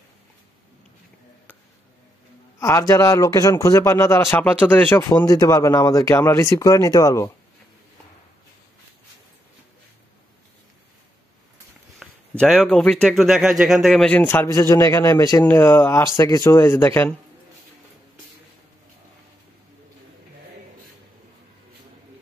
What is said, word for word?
আর যারা লোকেশন খুঁজে পান না তারা শাপলা চত্বরে এসে ফোন দিতে পারবেন আমাদেরকে, আমরা রিসিভ করে নিতে পারবো। যাই হোক, অফিসটা একটু দেখায় যেখান থেকে মেশিন সার্ভিসের জন্য এখানে মেশিন আসছে কিছু, এই যে দেখেন।